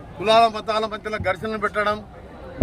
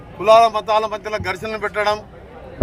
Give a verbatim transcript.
కులాల మతాల మధ్యలో ఘర్షణలు పెట్టడం,